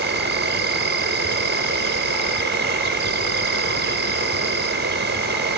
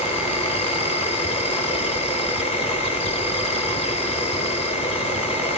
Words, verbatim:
(no speech)